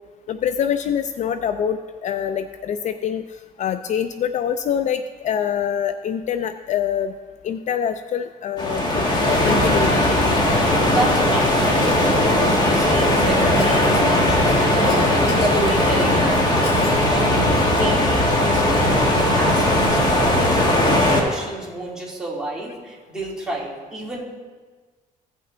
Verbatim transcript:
uh, preservation is not about uh, like resetting uh, change, but also like uh, interna- uh, intellectual uh, continuity. That's right. Preservation seems like a balance between storytelling and maintaining historical aspects. Traditions won't just survive, they'll thrive. Even